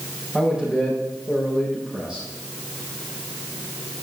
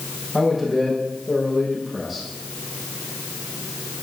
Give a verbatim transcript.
I went to bed thoroughly depressed.